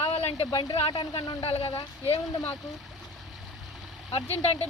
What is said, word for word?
కావాలంటే బండి రావటానికన్నా ఉండాలి కదా, ఏముంది మాకు అర్జెంట్ అంటే